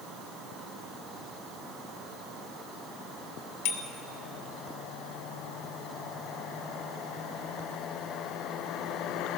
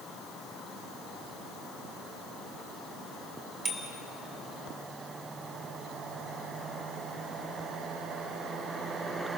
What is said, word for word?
(no speech)